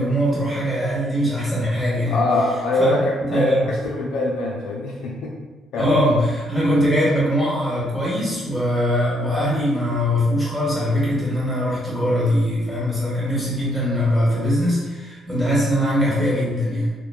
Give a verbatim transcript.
ماما تروح حاجه اقل دي مش احسن حاجه يعني. اه ف ايوه، لكن آه، هشتري الباقي البان، فاهمني؟ كمل. اه انا كنت جايب مجموع كويس و... واهلي ما وافقوش خالص على فكره ان انا اروح تجاره دي، فاهم؟ بس انا كان نفسي جدا ابقى في بيزنس، كنت حاسس ان انا هنجح فيها جدا يعني.